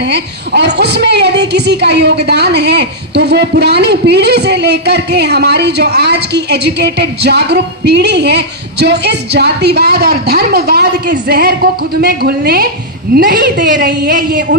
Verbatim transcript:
और उसमें यदि किसी का योगदान है तो वो पुरानी पीढ़ी से लेकर के हमारी जो आज की एजुकेटेड जागरूक पीढ़ी है, जो इस जातिवाद और धर्मवाद के जहर को खुद में घुलने नहीं दे रही है, ये